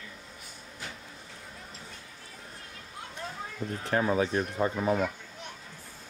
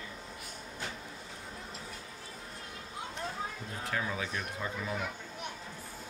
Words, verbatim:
Look at the camera like you're talking to Mama.